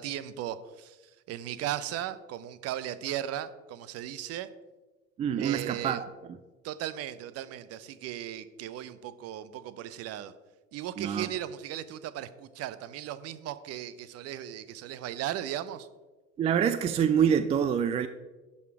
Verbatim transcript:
tiempo en mi casa, como un cable a tierra, como se dice. Mm, una eh, escapada. Totalmente, totalmente. Así que, que voy un poco, un poco por ese lado. ¿Y vos qué no. géneros musicales te gusta para escuchar? ¿También los mismos que, que, solés, que solés bailar, digamos? La verdad es que soy muy de todo.